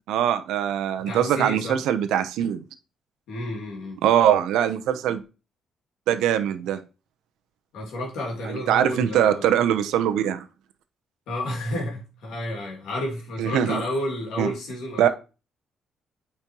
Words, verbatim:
اه, آه انت بتاع قصدك على سي صح؟ المسلسل بتاع سي. امم. اه لا المسلسل ده جامد ده. انا اتفرجت على تقريبا انت عارف انت اول. الطريقه اللي بيصلوا بيها. اه. ايوه ايوه عارف، اتفرجت على اول اول سيزون. لا